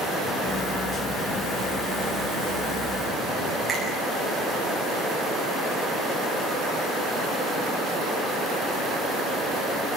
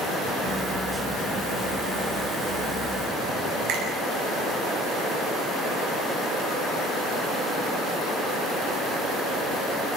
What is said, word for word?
(no speech)